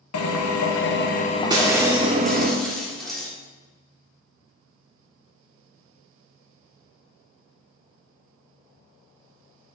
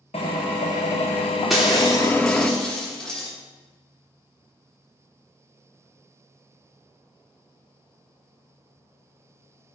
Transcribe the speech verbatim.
(no speech)